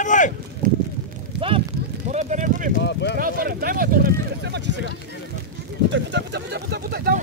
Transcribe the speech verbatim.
Sam! Torrente, ne gubi! Bravo, Torrente, daj moj Torrente, se mači se ga! Putaj, putaj, putaj, putaj, putaj, daj!